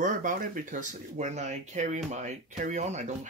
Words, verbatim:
worry about it because when I carry my carry-on, I don't